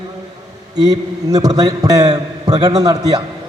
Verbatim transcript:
ഈ ഇന്ന് പ്രകടനം നടത്തിയ